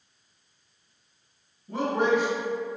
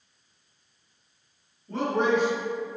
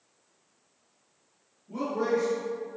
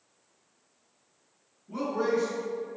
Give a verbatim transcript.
Will race